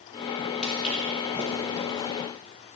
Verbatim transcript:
(no speech)